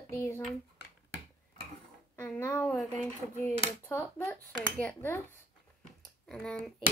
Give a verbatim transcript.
put these on. And now we're going to do the top bit, so get this, and then